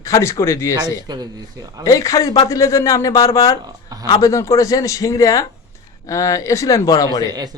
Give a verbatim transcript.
খারিজ করে দিয়েছে। এই খারিজ বাতিলের জন্য আপনি বারবার আবেদন করেছেন, সিংড়া এসিলেন বরাবরে।